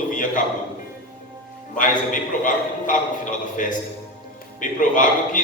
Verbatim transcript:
o vinho acabou. Mas é bem provável que não estava no final da festa. Bem provável que